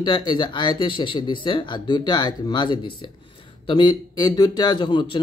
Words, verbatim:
টা এই যে আয়াতের শেষে দিছে আর দুইটা আয়াতের মাঝে দিছে তো আমি এই দুইটা যখন উচ্চারণ